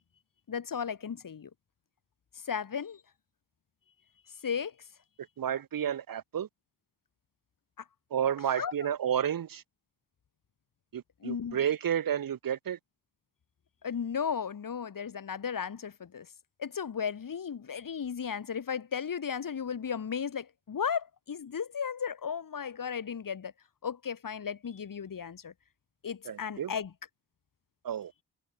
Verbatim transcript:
That's all I can say you. Seven, six. It might be an apple uh, or might be an orange. You you Mm, break it and you get it. uh, no, no, there's another answer for this. It's a very, very easy answer. If I tell you the answer, you will be amazed. Like, what? Is this the answer? Oh my god, I didn't get that. Okay, fine, let me give you the answer. It's Thank an you. egg. Oh,